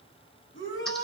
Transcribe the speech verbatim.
(no speech)